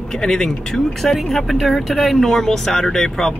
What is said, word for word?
Anything too exciting happened to her today? Normal Saturday probably.